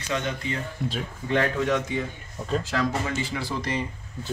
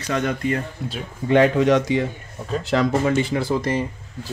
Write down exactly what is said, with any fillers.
आ जाती है जी, ग्लैट हो जाती है, ओके, शैम्पू कंडीशनर्स होते हैं।